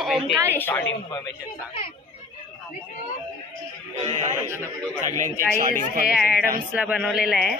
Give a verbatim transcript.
Omkar short information सांग. हे ऍडम्सला बनवलेलं आहे.